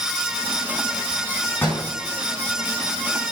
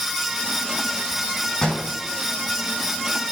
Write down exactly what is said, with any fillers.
(no speech)